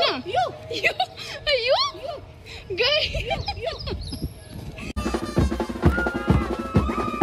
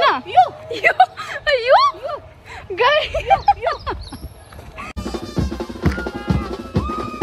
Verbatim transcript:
You. You. You. You. Guys. You. You.